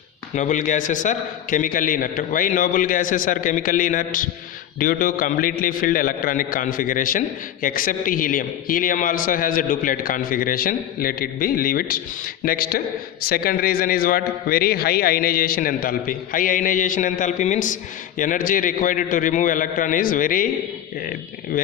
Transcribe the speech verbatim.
Noble gases are chemically inert. Why noble gases are chemically inert? Due to completely filled electronic configuration except helium. Helium also has a duplet configuration. Let it be, leave it. Next, second reason is what? Very high ionization enthalpy. High ionization enthalpy means energy required to remove electron is very, uh, very